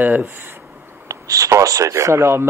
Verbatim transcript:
سپاس. سلامت.